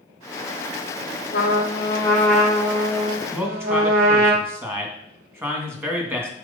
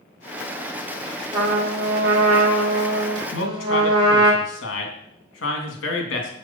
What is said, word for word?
Both try to push inside, trying his very best